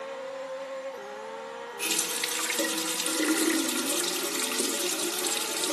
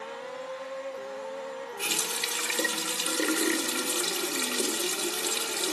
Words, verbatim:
(no speech)